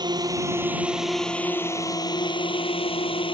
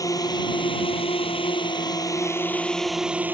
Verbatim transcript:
(no speech)